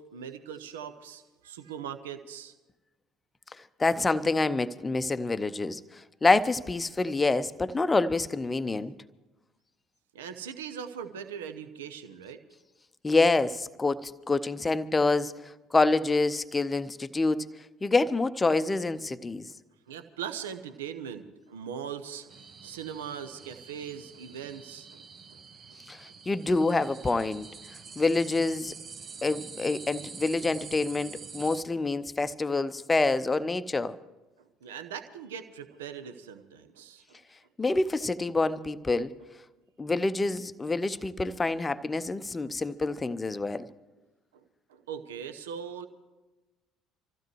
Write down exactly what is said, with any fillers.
medical shops, supermarkets. That's something I mit- miss in villages. Life is peaceful, yes, but not always convenient. And cities offer better education, right? Yes, coach, coaching centers, colleges, skill institutes. You get more choices in cities. Yeah, plus entertainment, malls, cinemas, cafes, events. You do have a point. Villages, eh, eh, ent- village entertainment mostly means festivals, fairs, or nature. Yeah, and that can get repetitive sometimes. Maybe for city-born people, villages, village people find happiness in sim- simple things as well. Okay, so